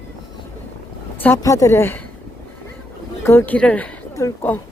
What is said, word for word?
좌파들의 그 길을 뚫고